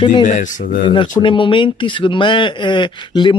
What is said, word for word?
diverso da, in alcuni momenti secondo me eh, le